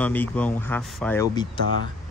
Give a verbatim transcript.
Meu amigão Rafael Bittar